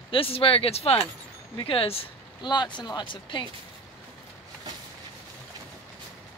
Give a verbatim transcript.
This is where it gets fun, because lots and lots of pink